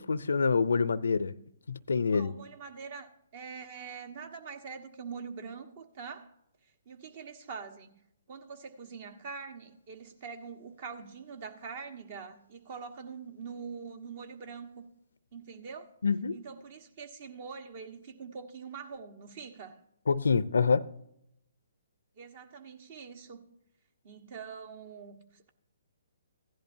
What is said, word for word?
funciona o molho madeira? O que que tem Ó, o nele? molho madeira é, nada mais é do que um molho branco, tá? E o que que eles fazem? Quando você cozinha a carne, eles pegam o caldinho da carne, Gá, e colocam no, no, no molho branco, entendeu? Uhum. Então, por isso que esse molho, ele fica um pouquinho marrom, não fica? Pouquinho, aham. Exatamente isso. Então,